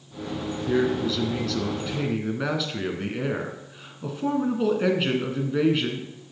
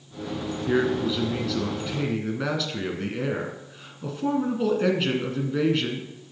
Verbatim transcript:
Here was a means of obtaining the mastery of the air, a formidable engine of invasion.